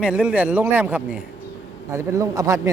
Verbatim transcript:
เมนต์หรือโรงแรมครับนี่อาจจะเป็นโรงอพาร์ตเมนต์